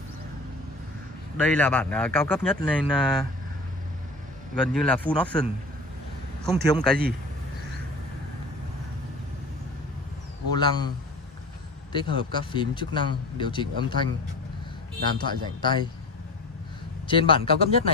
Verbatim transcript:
Đây là bản uh, cao cấp nhất nên uh, gần như là full option, không thiếu một cái gì. Vô lăng tích hợp các phím chức năng điều chỉnh âm thanh, đàm thoại rảnh tay. Trên bản cao cấp nhất này